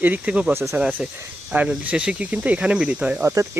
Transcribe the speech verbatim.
এদিক থেকেও প্রসেসর আছে, আর শেষে কি কিন্তু এখানে মিলিত হয়। অর্থাৎ